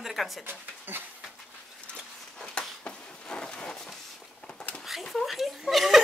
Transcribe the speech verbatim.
Andere kant zetten. Wacht even, wacht even.